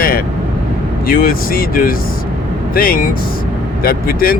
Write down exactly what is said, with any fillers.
you will see those things that pretend